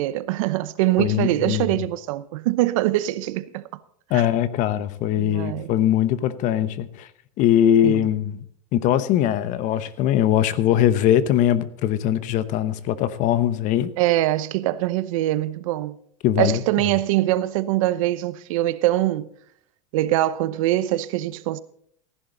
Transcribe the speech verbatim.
Fiquei Foi muito feliz. Eu chorei de incrível. emoção quando a gente ganhou. É, cara, foi, Ai, foi muito importante. E sim. então, assim, é, eu acho que também, eu acho que eu vou rever também, aproveitando que já tá nas plataformas aí, É, acho que dá para rever, é muito bom. que Acho vale que a também, pena. assim, ver uma segunda vez um filme tão legal quanto esse, acho que a gente consegue.